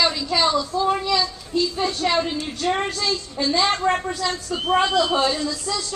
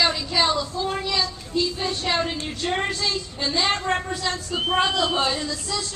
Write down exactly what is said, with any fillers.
out in California, he fished out in New Jersey, and that represents the brotherhood and the sisterhood.